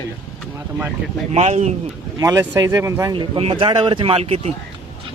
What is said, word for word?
आता मार्केट नाही माल मालाची साईज आहे पण चांगली. पण मग झाडावरची माल किती